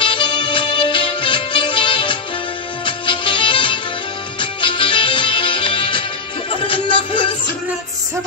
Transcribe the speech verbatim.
(no speech)